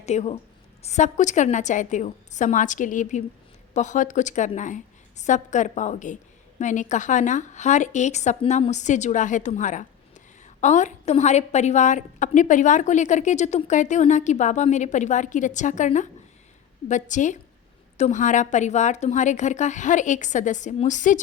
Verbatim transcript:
हो, सब कुछ करना चाहते हो, समाज के लिए भी बहुत कुछ करना है, सब कर पाओगे। मैंने कहा ना, हर एक सपना मुझसे जुड़ा है तुम्हारा। और तुम्हारे परिवार, अपने परिवार को लेकर के जो तुम कहते हो ना कि बाबा मेरे परिवार की रक्षा करना, बच्चे तुम्हारा परिवार, तुम्हारे घर का हर एक सदस्य मुझसे